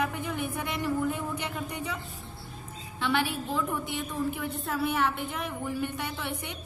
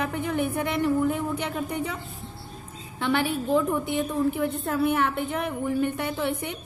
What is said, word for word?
यहाँ पे जो लेजर एंड वूल है वो क्या करते हैं, जो हमारी गोट होती है तो उनकी वजह से हमें यहाँ पे जो है वूल मिलता है, तो ऐसे